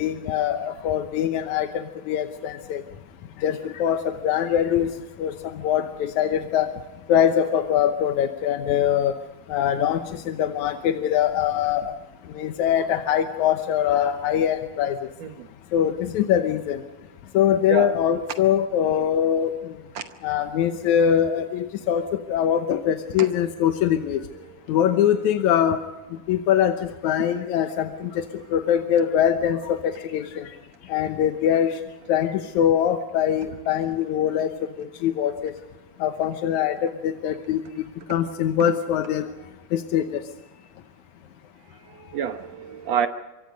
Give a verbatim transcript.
being uh, for being an item to be expensive. Just because a brand value is for somewhat decided the price of a uh, product and uh, uh, launches in the market with a uh, means at a high cost or a high end prices. Mhm. So this is the reason. So there Yeah. are also uh, uh, means uh, it is also about the prestige and social image. What do you think? Uh, people are just buying uh, something just to protect their wealth and sophistication, and uh, they are sh- trying to show off by buying the Rolex or Gucci watches, a functional item that, that will be- become symbols for their status. Yeah, I